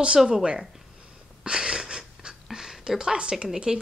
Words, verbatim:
silverware. They're plastic and they came